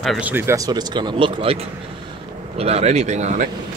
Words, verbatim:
Obviously that's what it's gonna look like without anything on it.